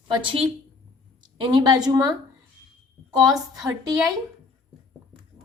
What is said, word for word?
પછી એની બાજુમાં cos thirty આઈ